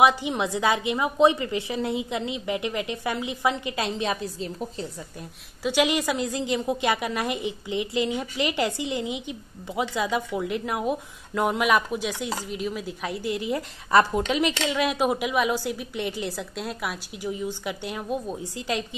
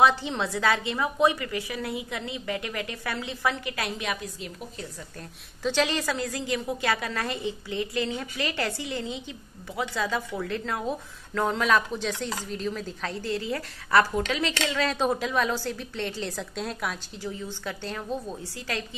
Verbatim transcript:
बहुत ही मजेदार गेम है और कोई प्रिपरेशन नहीं करनी, बैठे बैठे फैमिली फन के टाइम भी आप इस गेम को खेल सकते हैं। तो चलिए इस अमेजिंग गेम को क्या करना है, एक प्लेट लेनी है। प्लेट ऐसी लेनी है कि बहुत ज्यादा फोल्डेड ना हो, नॉर्मल आपको जैसे इस वीडियो में दिखाई दे रही है। आप होटल में खेल रहे हैं तो होटल वालों से भी प्लेट ले सकते हैं, कांच की जो यूज करते हैं वो वो इसी टाइप की